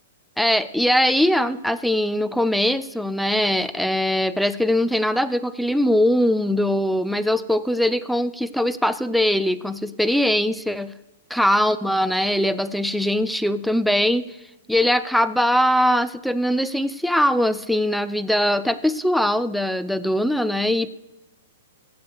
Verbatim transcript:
É, e aí, ó, assim, no começo, né, é, parece que ele não tem nada a ver com aquele mundo, mas aos poucos ele conquista o espaço dele, com a sua experiência, calma, né, ele é bastante gentil também, e ele acaba se tornando essencial, assim, na vida até pessoal da, da dona, né, e